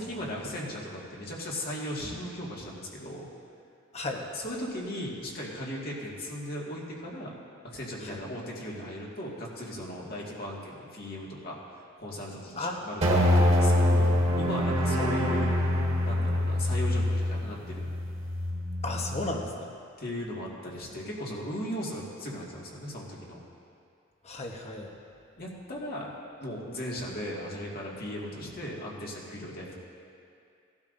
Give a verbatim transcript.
今までアクセンチャーとかってめちゃくちゃ採用し強化したんですけど、はい、そういう時にしっかり下流経験積んでおいてからアクセンチャーみたいな大手企業に入るとがっつりその大規模案件の ピーエム とかコンサルタントとかあると思います。今はなんかそういうなんだろうな採用状況じゃなくなってる。あ、そうなんですね。っていうのもあったりして結構その運用素が強くなってたんですよね、その時の。はいはい。やったらもう全社で初めから ピーエム として安定した給料で